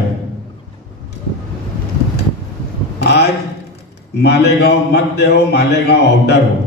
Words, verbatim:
आज मालेगांव मध्य हो, मालेगांव आउटर हो,